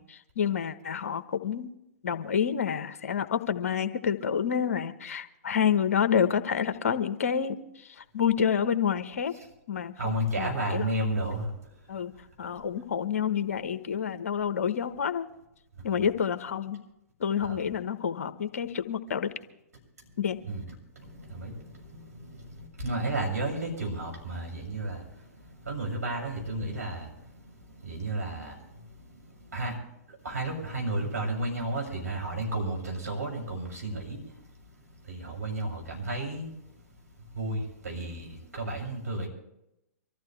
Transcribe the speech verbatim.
Nhưng mà họ cũng đồng ý là sẽ là open mind, cái tư tưởng á là hai người đó đều có thể là có những cái vui chơi ở bên ngoài khác mà Ông mà chả là, là kiểu anh em đồ. ừ, họ ủng hộ nhau như vậy, kiểu là lâu lâu đổi gió đó. Nhưng mà với tôi là không, tôi không nghĩ là nó phù hợp với cái chuẩn mực đạo đức. Dạ. Ừ. Nhưng mà ấy là với cái trường hợp mà vậy như là có người thứ ba đó thì tôi nghĩ là vậy như là hai hai lúc hai người lúc đầu đang quen nhau á, thì là họ đang cùng một tần số, đang cùng một suy nghĩ, thì họ quen nhau họ cảm thấy vui, tại vì cơ bản tôi nghĩ